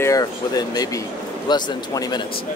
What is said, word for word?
there within maybe less than twenty minutes.